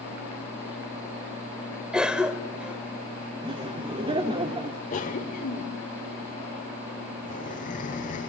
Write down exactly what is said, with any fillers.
(no speech)